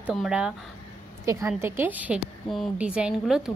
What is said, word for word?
তোমরা এখান থেকে সে ডিজাইনগুলো